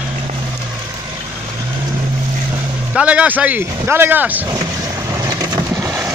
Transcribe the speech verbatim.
Dale gas ahí, dale gas.